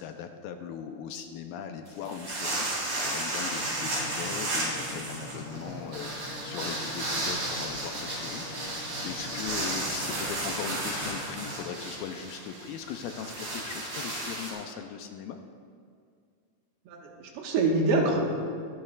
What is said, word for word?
c'est adaptable au, au cinéma, aller voir une série, on donne des vidéos, on fait un abonnement euh, sur les vidéos pour aller voir cette série. Est-ce que c'est peut-être encore une question de prix, il faudrait que ce soit le juste prix? Est-ce que ça t'inspire quelque chose, les séries dans la salle de cinéma? Je pense que c'est une idée incroyable.